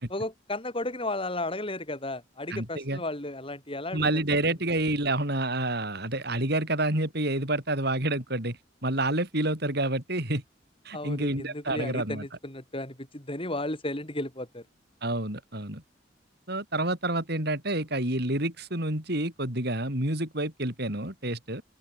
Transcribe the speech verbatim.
ఒక కన్న కొడుకుని వాళ్ళు అలా అడగలేరు కదా! అడిగే అంతేగా. ప్రశ్నలు వాళ్ళు అలాంటియి ఎలా మళ్ళీ అడుగుతారు చెప్పండి? డైరెక్ట్‌గా ఈళ్ళేమన్నా ఆహ్, అదే అడిగారు కదా! అని చెప్పి ఏది పడితే అది వాగాడనుకోండి, మళ్ళీ ఆళ్ళే ఫీలవుతారు కాబట్టి ఇంక అవును. ఇండెప్త్ ఎందుకులే అడిగి అడగరనమాట. తన్నించుకున్నట్టు అనిపిచ్చిద్దని వాళ్ళు సైలెంట్‌గెళ్ళిపోతారు. అవును. అవును. సో, తర్వాత తర్వాత ఏంటంటే, ఇక ఈ లిరిక్స్ నుంచి కొద్దిగా మ్యూజిక్ వైపుకెళ్ళిపోయాను టేస్ట్.